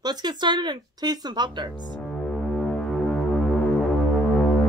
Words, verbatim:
Let's get started and taste some Pop-Tarts.